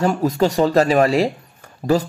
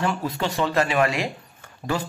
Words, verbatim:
हम उसको सोल्व करने वाले हैं। दोस्तों